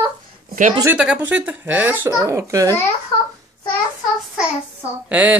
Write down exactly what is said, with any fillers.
¿Qué pusiste? ¿Qué pusiste? Eso, ok. Ceso, ceso, ceso. Eh.